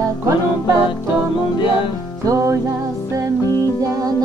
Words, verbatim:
Con un pacto mundial, soy la semilla.